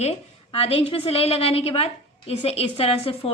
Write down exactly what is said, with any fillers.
आधे इंच पे सिलाई लगाने के बाद इसे इस तरह से फोल्ड